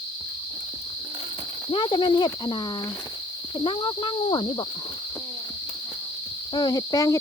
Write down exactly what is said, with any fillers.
น่าจะเป็นเห็ดอนาเห็ดหน้างอกหน้างัวนี่บอกเออเห็ดแป้งเห็ด